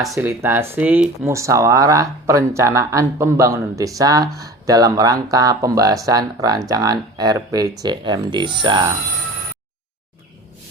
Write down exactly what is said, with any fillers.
fasilitasi musyawarah perencanaan pembangunan desa dalam rangka pembahasan rancangan R P J M Desa.